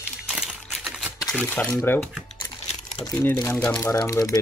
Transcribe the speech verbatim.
tulisan Breu, tapi ini dengan gambar yang berbeda.